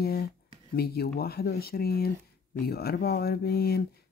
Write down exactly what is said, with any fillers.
مية وواحد وعشرين، مية وأربعة وأربعين،